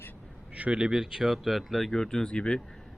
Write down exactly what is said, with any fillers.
Şöyle bir kağıt verdiler. Gördüğünüz gibi